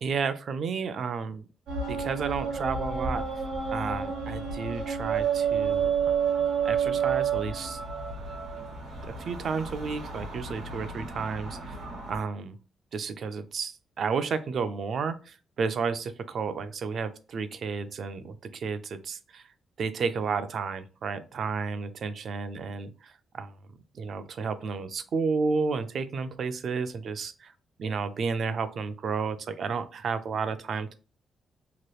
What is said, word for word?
Yeah, for me, um, because I don't travel a lot, um, I do try to um, exercise at least a few times a week, like usually two or three times, um, just because it's I wish I can go more, but it's always difficult. Like I said, we have three kids, and with the kids, it's they take a lot of time, right? Time, attention, and um, you know, between helping them with school and taking them places and just, you know, being there helping them grow. It's like I don't have a lot of time